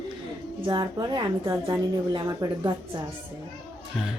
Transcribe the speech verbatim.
যাওয়ার পরে আমি তো আর জানি না বলে আমার পেটে বাচ্চা আছে, হ্যাঁ